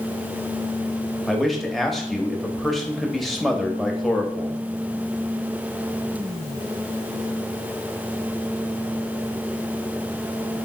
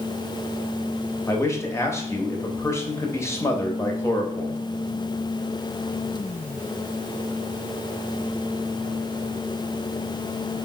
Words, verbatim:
I wish to ask you if a person could be smothered by chloroform.